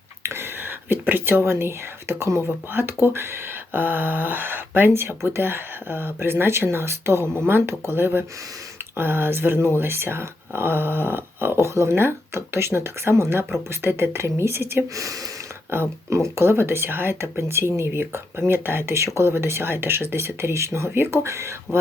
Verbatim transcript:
відпрацьований в такому випадку, пенсія буде призначена з того моменту, коли ви звернулися. Головне, точно так само не пропустити три місяці, коли ви досягаєте пенсійний вік. Пам'ятайте, що коли ви досягаєте шістдесятирічного віку,